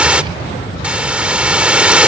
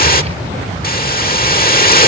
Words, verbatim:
(no speech)